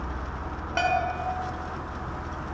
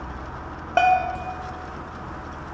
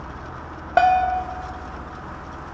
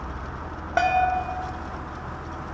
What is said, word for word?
(no speech)